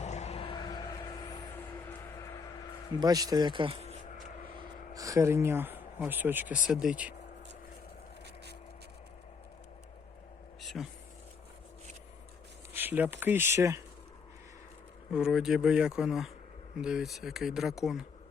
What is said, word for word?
Бачите, яка херня. Ось очки сидить. Все. Шляпки ще. Вроді би як воно. Дивіться, який дракон.